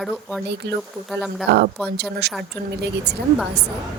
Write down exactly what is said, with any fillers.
আরও অনেক লোক, টোটাল আমরা পঞ্চান্ন ষাট জন মিলে গেছিলাম বাসে।